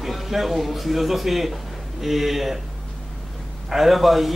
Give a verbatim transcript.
وفيلسوفي عربي